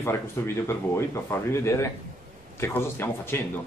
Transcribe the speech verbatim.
fare questo video per voi, per farvi vedere che cosa stiamo facendo.